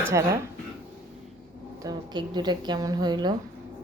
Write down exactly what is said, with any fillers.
ছাড়া। তো কেক দুটো কেমন হইলো